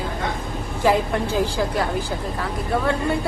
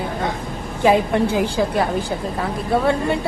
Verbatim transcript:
ક્યાંય પણ જઈ શકે, આવી શકે, કારણ કે ગવર્મેન્ટ